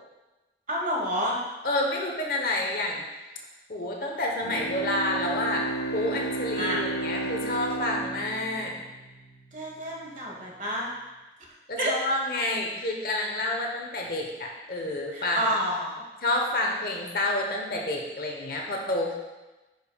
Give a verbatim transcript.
อ้าวเหรอเออไม่รู้เป็นอะไรอย่างโหตั้งแต่สมัยโบราณแล้วอะปูอัญชลีอ่ะอย่างเงี้ยคือชอบฟังมากเจ๊เจ๊มันเก่าไปปะก็ชอบไงคือกำลังเล่าว่าตั้งแต่เด็กอะเออฟังอ๋อชอบฟังเพลงเศร้าตั้งแต่เด็กอะไรอย่างเงี้ยพอโต